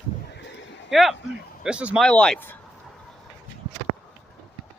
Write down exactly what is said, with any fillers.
Yep, this is my life.